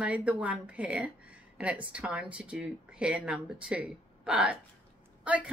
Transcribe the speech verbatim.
Made the one pair and it's time to do pair number two, but I can't